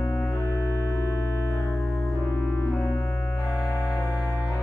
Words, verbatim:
(no speech)